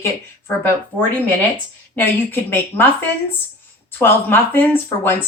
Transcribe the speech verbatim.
it for about forty minutes. Now you could make muffins, twelve muffins for one